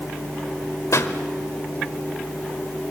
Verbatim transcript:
(no speech)